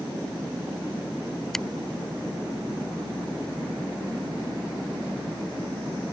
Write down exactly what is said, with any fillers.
(no speech)